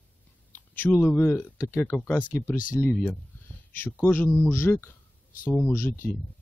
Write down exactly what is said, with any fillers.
Чули ви таке кавказьке прислів'я, що кожен мужик в своєму житті